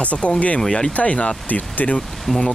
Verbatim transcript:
パソコンゲームやりたいなって言ってるもの